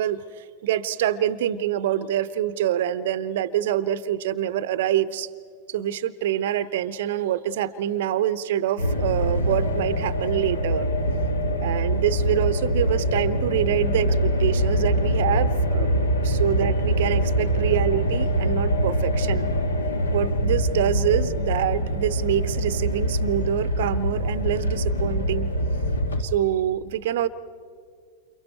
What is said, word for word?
Well, get stuck in thinking about their future, and then that is how their future never arrives. So we should train our attention on what is happening now instead of uh, what might happen later. And this will also give us time to rewrite the expectations that we have, uh, so that we can expect reality and not perfection. What this does is that this makes receiving smoother, calmer, and less disappointing. So we can